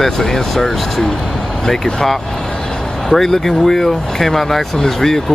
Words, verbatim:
Sets of inserts to make it pop. Great looking wheel, came out nice on this vehicle.